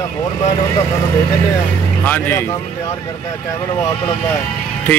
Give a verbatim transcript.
Foreman ਉਹਦਾ ਸਾਨੂੰ ਦੇ ਦਿੰਦੇ ਆ। ਹਾਂਜੀ, ਕੰਮ ਤਿਆਰ ਕਰਦਾ, ਕੈਬਨ ਉਹ ਆਪ ਬਣਾਉਂਦਾ ਹੈ।